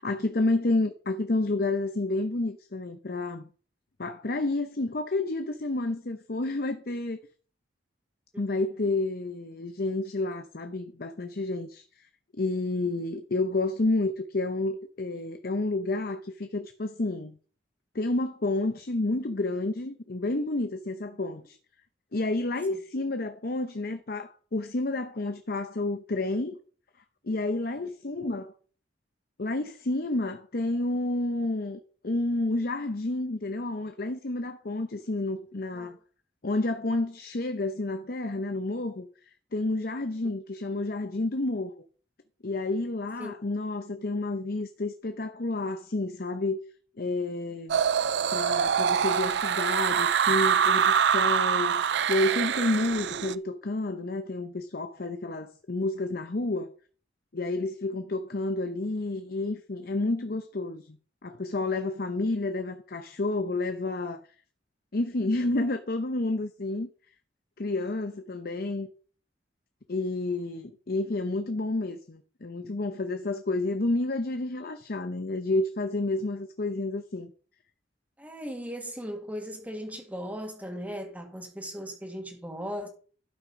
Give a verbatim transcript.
Aqui também tem, aqui tem uns lugares assim bem bonitos também pra, pra, pra ir assim, qualquer dia da semana se você for, vai ter vai ter gente lá, sabe? Bastante gente. E eu gosto muito, que é um, é, é um lugar que fica tipo assim, tem uma ponte muito grande, e bem bonita assim essa ponte. E aí lá em cima da ponte, né, pa- por cima da ponte passa o trem, e aí lá em cima Lá em cima tem um, um jardim, entendeu? Aonde- Lá em cima da ponte, assim, no- na, onde a ponte chega, assim, na terra, né, no morro, tem um jardim, que chama o Jardim do Morro. E aí lá, Sim. nossa, tem uma vista espetacular, assim, sabe? É, pra, pra você ver a cidade, assim, o pôr do sol. E aí sempre tem música ali tocando, né? Tem um pessoal que faz aquelas músicas na rua. E aí eles ficam tocando ali, e enfim, é muito gostoso. A pessoa leva família, leva cachorro, leva, enfim, leva todo mundo assim, criança também. E, e, enfim, é muito bom mesmo. É muito bom fazer essas coisas. E domingo é dia de relaxar, né? É dia de fazer mesmo essas coisinhas assim. É, e assim, coisas que a gente gosta, né? Tá com as pessoas que a gente gosta.